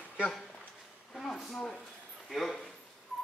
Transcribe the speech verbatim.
Kêu. Không, no. Kêu.